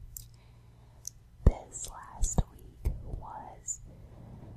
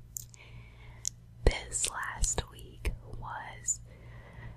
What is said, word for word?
This last week was